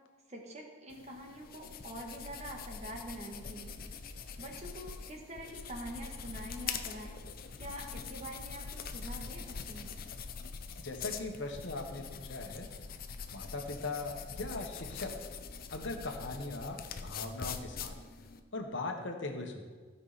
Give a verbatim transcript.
शिक्षक इन कहानियों को और भी ज़्यादा असरदार बनाने के लिए बच्चों को किस तरह की कहानियाँ सुनाएं या पढ़ाएं, क्या इसके बारे में आप कुछ सुझाव दे सकते हैं? जैसा कि प्रश्न आपने पूछा है, माता पिता या शिक्षक अगर कहानियाँ भावनाओं के साथ और बात करते हुए सुने